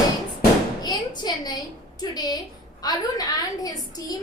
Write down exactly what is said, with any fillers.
friends, in Chennai today, Arun and his team